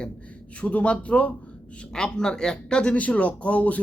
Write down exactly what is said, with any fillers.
শুধুমাত্র আপনার একটা জিনিসের লক্ষ্য হওয়া উচিত,